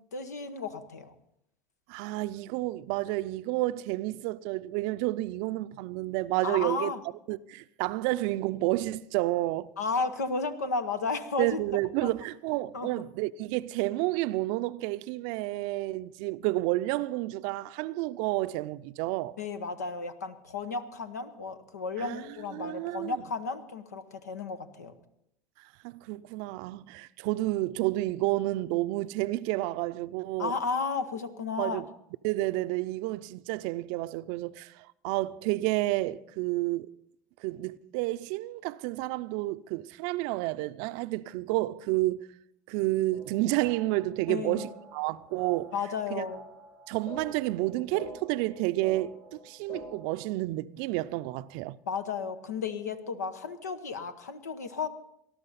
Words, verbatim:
뜻인 것 같아요. 아, 이거, 맞아요. 이거 재밌었죠. 왜냐면 저도 이거는 봤는데, 맞아. 여기 아, 나오는 남자 주인공 멋있죠. 아, 그거 보셨구나. 맞아요. 진짜. 네네네. 그래서, 어, 어, 네, 이게 제목이 모노노케 히메인지, 그리고 원령공주가 한국어 제목이죠. 네, 맞아요. 약간 번역하면, 워- 그 원령공주란 말을 아, 번역하면 좀 그렇게 되는 것 같아요. 아, 그렇구나. 아, 저도, 저도 이거는 너무 재밌게 아, 봐가지고, 아, 맞아. 보셨구나. 네네네네. 이거 진짜 재밌게 봤어요. 그래서, 아, 되게 그, 그 늑대 신 같은 사람도 그 사람이라고 해야 되나? 하여튼 그거, 그, 그 등장인물도 되게 멋있게 네, 나왔고, 그냥 맞아요. 전반적인 모든 캐릭터들이 되게 뚝심 있고 멋있는 느낌이었던 것 같아요. 맞아요. 근데 이게 또 막 한쪽이 악, 한쪽이 선